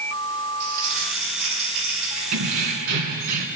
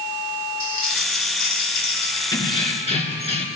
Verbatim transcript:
(no speech)